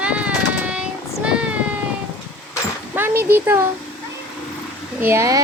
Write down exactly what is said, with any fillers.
Smile! Smile! Mami dito. Yeah.